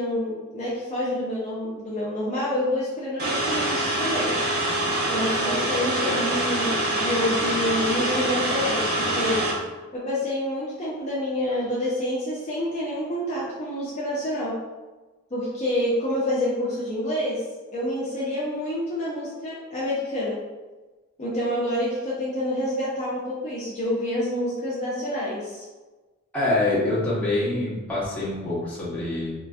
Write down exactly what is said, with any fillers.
Né, que foge do meu nor do meu normal, eu vou escolhendo as coisas que me também. Mas bastante porque eu passei muito tempo da minha adolescência sem ter nenhum contato com música nacional. Porque, como eu fazia curso de inglês, eu me inseria muito na música americana. Então, agora é que estou tentando resgatar um pouco isso, de ouvir as músicas nacionais. É, eu também passei um pouco sobre